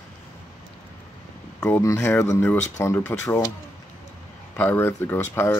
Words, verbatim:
Golden Hair, the newest Plunder Patrol. Pyrite, the Ghost Pirate.